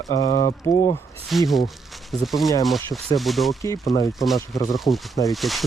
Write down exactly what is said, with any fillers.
По снігу запевняємо, що все буде окей, навіть по наших розрахунках, навіть якщо